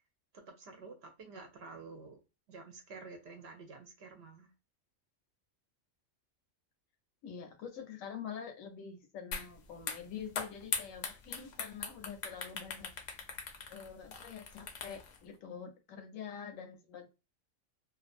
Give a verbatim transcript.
tetap seru tapi nggak terlalu jump scare gitu ya, nggak ada jump scare malah. Iya, aku sekarang malah lebih seneng komedi sih, jadi kayak mungkin karena udah terlalu banyak uh, apa ya capek gitu kerja dan sebagainya